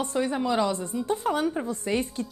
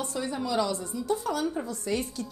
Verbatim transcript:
Relações amorosas. Não tô falando pra vocês que